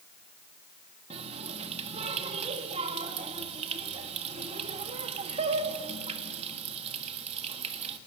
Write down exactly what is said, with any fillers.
(no speech)